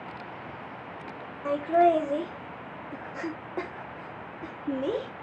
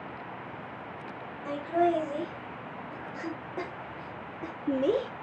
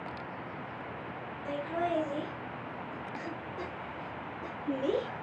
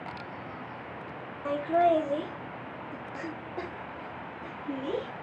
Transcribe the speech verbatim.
Micro easy. Me?